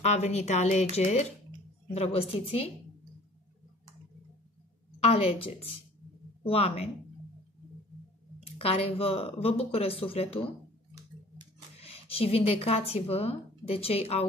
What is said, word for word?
A venit alegeri, îndrăgostiții, alegeți oameni care vă, vă bucură sufletul și vindecați-vă de cei